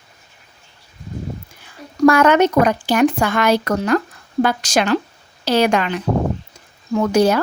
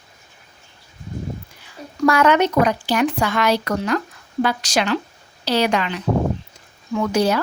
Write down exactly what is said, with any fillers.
മറവി കുറയ്ക്കാൻ സഹായിക്കുന്ന ഭക്ഷണം ഏതാണ്? മുതിര,